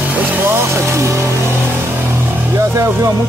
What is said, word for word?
Eu gosto aqui. Já ouviu uma música.